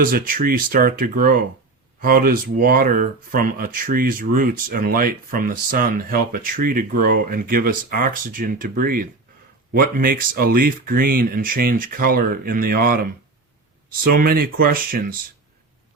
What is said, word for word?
does a tree start to grow? How does water from a tree's roots and light from the sun help a tree to grow and give us oxygen to breathe? What makes a leaf green and change color in the autumn? So many questions.